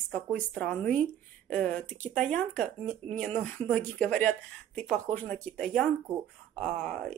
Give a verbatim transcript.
с какой страны. Ты китаянка? Мне многие говорят, ты похожа на китаянку.